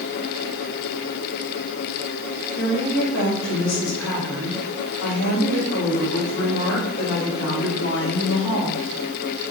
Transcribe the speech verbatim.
Carrying it back to Missus Packard, I handed it over with the remark that I had found it lying in the hall.